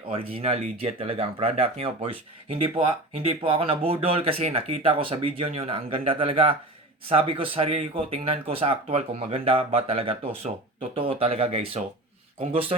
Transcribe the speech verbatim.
original, legit talaga ang product nyo. Pois, hindi po, hindi po ako nabudol kasi nakita ko sa video nyo na ang ganda talaga. Sabi ko sa sarili ko, tingnan ko sa actual kung maganda ba talaga to. So, totoo talaga guys. So, kung gusto